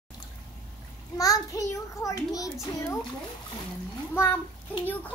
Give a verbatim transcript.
Mom, can you record me too? Mom, can you